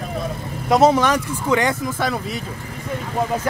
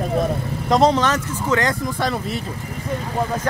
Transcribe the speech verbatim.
Agora. Então vamos lá antes que escurece e não sai no vídeo. Misericórdia, vai ser